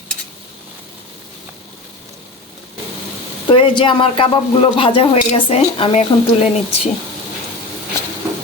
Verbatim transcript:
তো এই যে আমার কাবাবগুলো ভাজা হয়ে গেছে, আমি এখন তুলে নিচ্ছি।